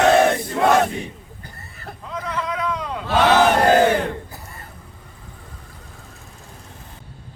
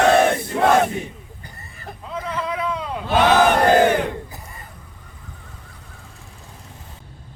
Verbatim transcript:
Shivaji हर हर Mahadev.